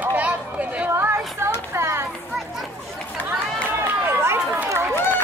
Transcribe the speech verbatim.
Fast with it. You are so fast.